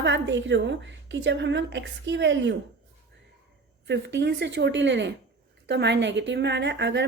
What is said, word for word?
अब आप देख रहे हो कि जब हम लोग x की वैल्यू फिफ्टीन से छोटी ले रहे हैं तो हमारे नेगेटिव में आ रहा है, अगर